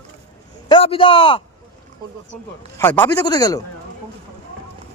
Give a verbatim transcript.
এ বাপিদা, phone কর phone কর। হ্যাঁ বাপিদা কোথায় গেল?